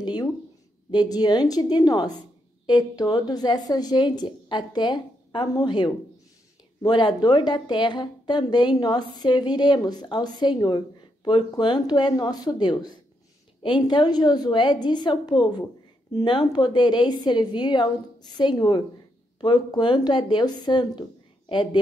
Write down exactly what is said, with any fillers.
liu de diante de nós, e todos essa gente até a morreu. Morador da terra, também nós serviremos ao Senhor, porquanto é nosso Deus. Então Josué disse ao povo: não podereis servir ao Senhor, porquanto é Deus santo, é Deus